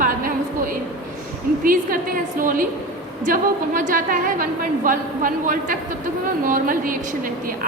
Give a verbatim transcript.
बाद में हम उसको इंक्रीज़ करते हैं स्लोली। जब वो पहुंच जाता है वन पॉइंट वन वोल्ट तक, तब तक वो नॉर्मल रिएक्शन रहती है।